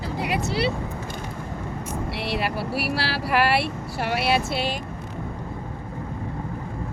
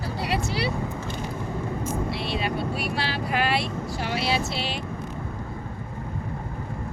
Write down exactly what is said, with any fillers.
উঠে গেছি। এই দেখো দুই মা ভাই সবাই আছে।